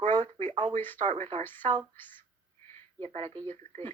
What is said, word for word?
growth, we always start with ourselves. Y para aquellos de ustedes